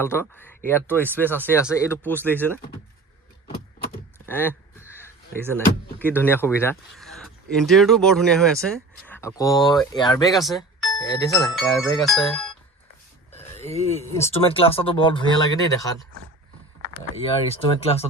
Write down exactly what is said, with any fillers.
তো ইয়াত তো স্পেস আছে আছে এইটো পুছ লাগিছে না এ লাগিছে না কি ধুনীয়া সুবিধা ইন্টেৰিয়ৰটো বৰ ধুনীয়া হৈ আছে আকৌ এয়াৰ বেগ আছে এ দিছে না এয়াৰ বেগ আছে এই ইনষ্ট্ৰুমেণ্ট ক্লাছটো বৰ ধুনীয়া লাগে দেই দেখাত ইয়াৰ ইনষ্ট্ৰুমেণ্ট ক্লাছ